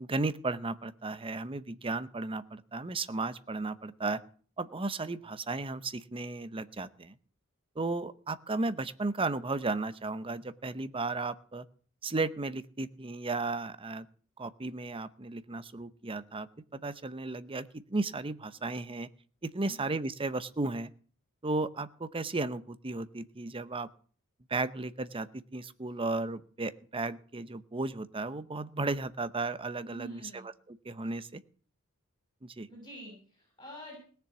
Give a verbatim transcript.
गणित पढ़ना पड़ता है, हमें विज्ञान पढ़ना पड़ता है, हमें समाज पढ़ना पड़ता है और बहुत सारी भाषाएँ हम सीखने लग जाते हैं। तो आपका मैं बचपन का अनुभव जानना चाहूँगा जब पहली बार आप स्लेट में लिखती थीं या अ, कॉपी में आपने लिखना शुरू किया था, फिर पता चलने लग गया कि इतनी सारी भाषाएँ हैं, इतने सारे विषय वस्तु हैं। तो आपको कैसी अनुभूति होती थी जब आप बैग लेकर जाती थीं स्कूल और बै बैग के जो बोझ होता है वो बहुत बढ़ जाता था अलग-अलग विषय हुँ। वस्तु के होने से? जी। जी। अ